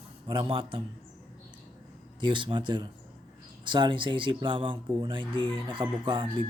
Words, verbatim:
maramatan, Diyos Mater. Salin sa isip lamang po na hindi nakabuka ang bibig